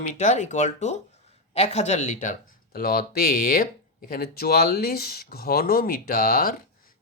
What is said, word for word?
Metre equal to এক হাজার litre. তাহলে অতএব এখানে চুয়াল্লিশ ঘন মিটার